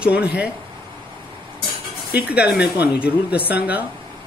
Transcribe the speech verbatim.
चोण है। एक गल मैं तुहानू जरूर दसांगा